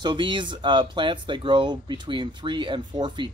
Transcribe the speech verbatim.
So these uh, plants, they grow between three and four feet